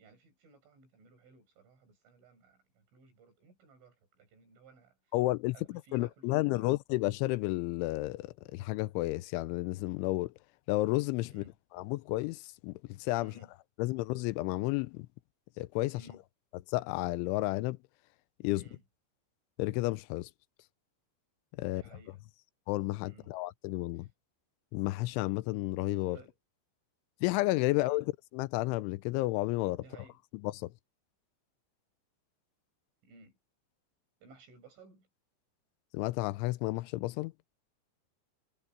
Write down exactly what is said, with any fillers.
يعني في في مطاعم بتعمله حلو بصراحة، بس أنا لا ما ماكلوش برضه، ممكن أجرب لكن اللي هو أنا هو الفكرة آكل في فيه آكل فيه ان كده. الرز يبقى شارب ال- الحاجة كويس، يعني لازم لو لو الرز مش مم. معمول كويس الساعة مش مم. هتعمل. لازم الرز يبقى معمول كويس عشان مم. هتسقع الورق عنب يظبط، مم. غير كده مش هيظبط. آه، دي حقيقة. هو المحل مم. لو عدتني والله، المحاشي عامة رهيبة برضه. طيب. في حاجة غريبة قوي كده سمعت عنها قبل كده وعمري ما دي جربتها، حقيقة. البصل. مم. محشي البصل. سمعت عن حاجة اسمها محشي البصل.